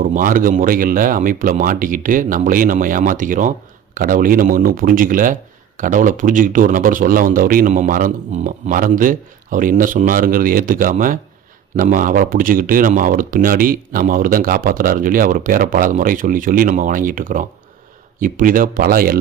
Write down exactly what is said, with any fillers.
ஒரு மார்க்க முறைகளில் அமைப்பில் மாட்டிக்கிட்டு நம்மளையும் நம்ம ஏமாற்றிக்கிறோம். கடவுளையும் நம்ம இன்னும் புரிஞ்சிக்கல. கடவுளை புரிஞ்சுக்கிட்டு ஒரு நபர் சொல்ல வந்தவரையும் நம்ம மறந்து மறந்து அவர் என்ன சொன்னாருங்கிறது ஏற்றுக்காமல் நம்ம அவரை பிடிச்சிக்கிட்டு நம்ம அவருக்கு பின்னாடி நம்ம அவர் தான் காப்பாற்றுறாருன்னு சொல்லி அவர் பேரை பல முறை சொல்லி சொல்லி நம்ம வணங்கிட்டு இருக்கிறோம். இப்படி தான் பல எல்லா